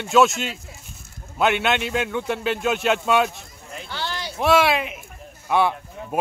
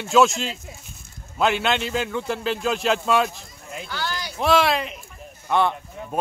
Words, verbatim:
जोशी मारी नानी बेन नूतन बेन जोशी आज पांच हाँ